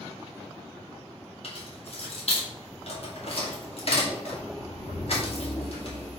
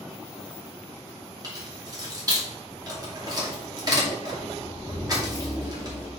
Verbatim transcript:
(no speech)